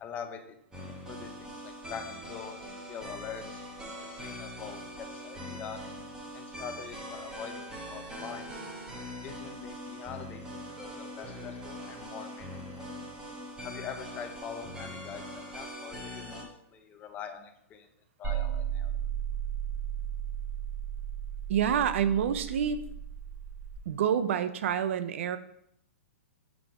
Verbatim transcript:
elevate it, put it like back into your wallet, being about that idea and strategies for avoiding impulse buying. This will make the holiday season less stressful and more meaningful. Have you ever tried following any guides like that, or do you mostly rely on experience and trial and error? Yeah, I mostly go by trial and error